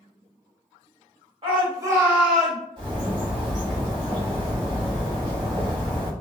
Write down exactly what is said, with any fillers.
Anfang!